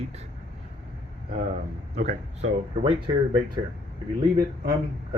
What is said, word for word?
Um, okay, so your weight here, your bait's here. If you leave it un